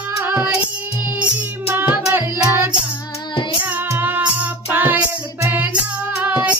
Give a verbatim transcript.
मावर लगाया पायल पहनाई